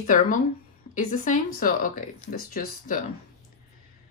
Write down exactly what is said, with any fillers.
Thermal is the same, so okay, let's just uh,